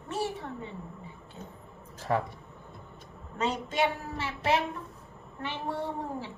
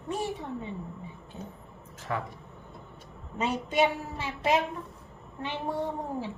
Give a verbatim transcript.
มีเท่านั้นครับไม่เปลี่ยนไม่แป้งในมือมึงเนี่ย